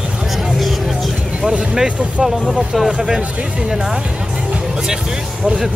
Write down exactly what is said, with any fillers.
Wat is het meest opvallende wat uh, gewenst is in Den Haag? Wat zegt u? Wat is het